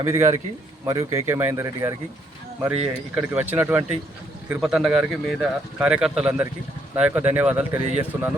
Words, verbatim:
హమీద్ గారికి మరియు కేకే మహేందర్ రెడ్డి గారికి మరి ఇక్కడికి వచ్చినటువంటి తిరుపతన్న గారికి మీద కార్యకర్తలందరికీ నా యొక్క ధన్యవాదాలు తెలియజేస్తున్నాను.